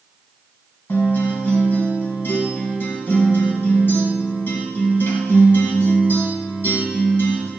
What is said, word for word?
(no speech)